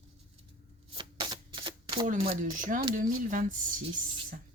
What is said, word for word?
pour le mois de juin deux mille vingt-six.